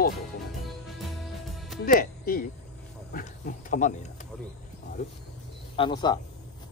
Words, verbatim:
そうそうそう。で、いい？もうたまんねえな。ある？ある？あのさ、